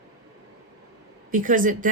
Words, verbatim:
because it